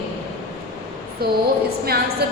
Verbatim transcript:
तो इसमें आंसर